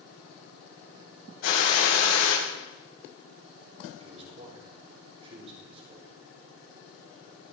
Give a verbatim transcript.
He was quiet. She was concerned.